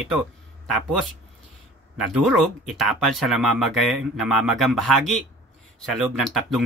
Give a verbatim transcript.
ito. Tapos, nadurog, itapal sa namamagang, namamagang bahagi sa loob ng tatlong